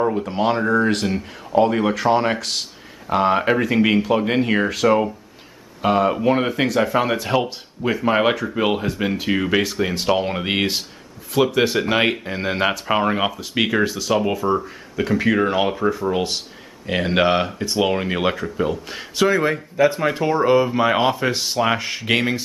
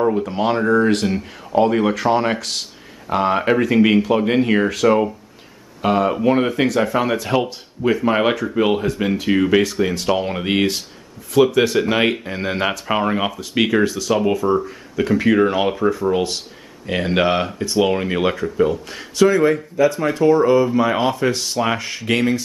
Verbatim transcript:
with the monitors and all the electronics, uh, everything being plugged in here. So uh, one of the things I found that's helped with my electric bill has been to basically install one of these, flip this at night, and then that's powering off the speakers, the subwoofer, the computer, and all the peripherals, and uh, it's lowering the electric bill. So anyway, that's my tour of my office slash gaming